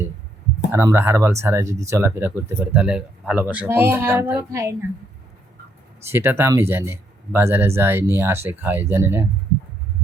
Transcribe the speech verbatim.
আর আমরা হারবাল ছাড়াই যদি চলাফেরা করতে পারি তাহলে ভালোবাসার দাম খাই না। সেটা তো আমি জানি, বাজারে যাই নিয়ে আসে খাই, জানি না।